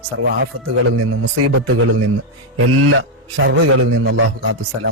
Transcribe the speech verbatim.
സർവ്വ ആഫത്തുകളിൽ നിന്ന്, മുസീബത്തുകളിൽ നിന്ന്, എല്ലാ ഷർറുകളിൽ നിന്ന് അല്ലാഹു കാത്തു സലാം